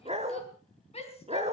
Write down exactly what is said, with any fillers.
(no speech)